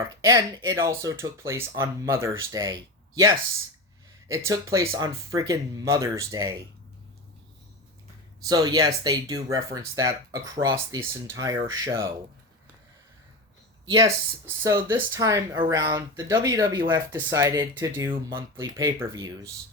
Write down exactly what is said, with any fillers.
And it also took place on Mother's Day. Yes, it took place on freaking Mother's Day. So yes, they do reference that across this entire show. Yes, so this time around, the W W F decided to do monthly pay-per-views.